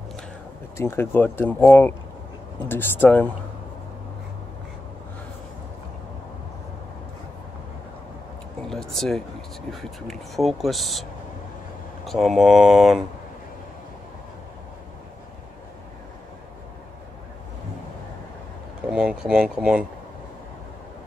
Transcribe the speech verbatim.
I think I got them all this time. Let's see if it will focus. Come on. Come on, come on, come on.